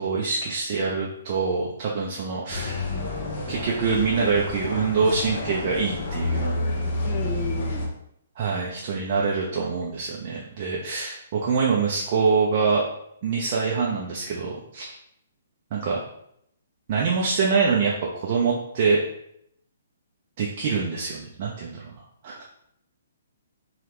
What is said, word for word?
を意識してやると、多分その、結局みんながよく言う運動神経がいいっていう、うん、はい、人になれると思うんですよね。で、僕も今息子がにさいはんなんですけど、なんか何もしてないのにやっぱ子供ってできるんですよね。なんて言うんだろうな。